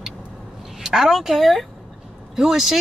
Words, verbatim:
I don't care. Who is she?